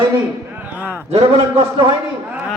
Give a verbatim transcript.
জোরে বলেন, কষ্ট হয়নি?